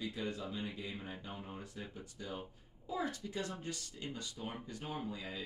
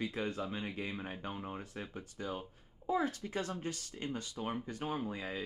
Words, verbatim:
because I'm in a game and I don't notice it, but still. Or it's because I'm just in the storm, because normally I